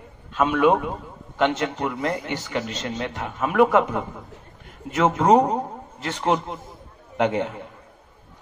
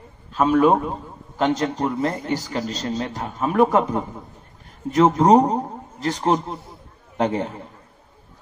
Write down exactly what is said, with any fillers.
हम लोग कंचनपुर में इस कंडीशन में था। हम लोग का भ्रू, जो भ्रू जिसको लग गया